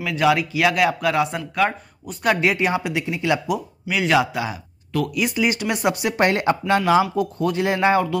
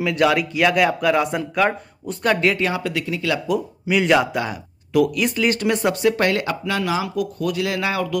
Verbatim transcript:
में जारी किया गया आपका राशन कार्ड, उसका डेट यहाँ पे देखने के लिए आपको मिल जाता है। तो इस लिस्ट में सबसे पहले अपना नाम को खोज लेना है और